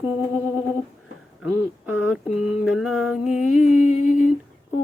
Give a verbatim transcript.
ko ang aking nalangin.